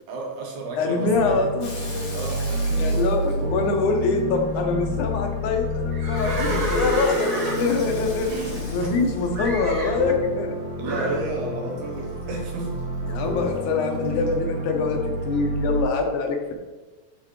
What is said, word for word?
اه اشهر اكله عرفناها مصريه. على طول. اه. يعني لو وانا بقول ايه، طب انا مش سامعك، طيب انا مش سامعك، ايه رايك؟ مفيش مصمم على رايك. لا هي على طول. يا عم خلصانه يا عم، اللعبه دي محتاجه وقت كتير، يلا عدى عليك.